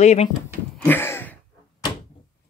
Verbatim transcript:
Leaving.